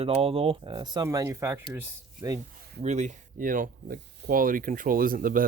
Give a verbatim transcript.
at all though. Uh, some manufacturers, they really, you know, the quality control isn't the best.